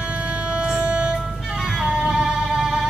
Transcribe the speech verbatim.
(no speech)